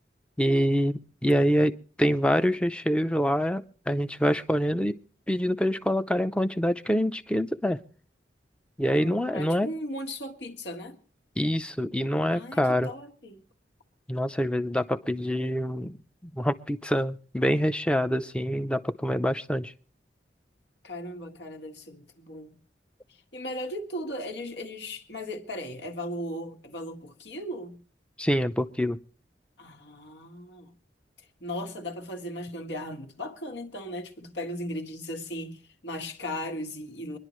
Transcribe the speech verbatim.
E, e aí aí tem vários recheios lá, a gente vai escolhendo e pedindo para eles colocarem a quantidade que a gente quiser. E aí não é, É não tipo é um monte sua pizza, né? isso, e não é Ai, que caro. top. Nossa, às vezes dá para pedir um- uma pizza bem recheada assim, dá para comer bastante. Caramba, cara, deve ser muito bom. E o melhor de tudo, eles, eles, mas é- peraí, é valor, é valor por quilo? Sim, é por quilo. Ah, nossa, dá pra fazer mais gambiarra muito bacana então, né? Tipo, tu pega os ingredientes assim mais caros e, e